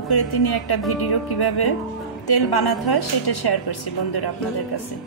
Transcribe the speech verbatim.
করে তিনি একটা ভিডিও কিভাবে তেল বানাতে হয় সেটা শেয়ার করছি বন্ধুরা আপনাদের কাছে।